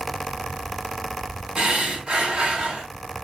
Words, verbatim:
(no speech)